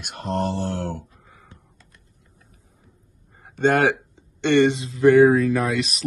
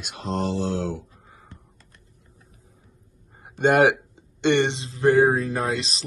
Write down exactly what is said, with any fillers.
It's hollow. That is very nice.